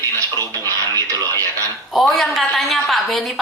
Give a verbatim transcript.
Dinas Perhubungan gitu loh ya kan. Oh, yang katanya Pak Beni